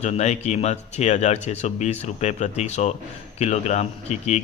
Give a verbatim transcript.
जो नई कीमत छः हज़ार छः सौ बीस रुपये प्रति सौ किलोग्राम की की